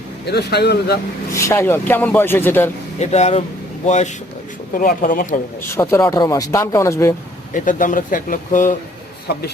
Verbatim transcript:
এটা শাহিওয়াল জাত। শাহিওয়াল কেমন বয়স হয়েছে এটার? এটা আর বয়স সতেরো আঠারো মাস হবে। সতেরো আঠারো মাস। দাম কেমন আসবে? এটার দাম রাখছে এক লক্ষ ছাব্বিশ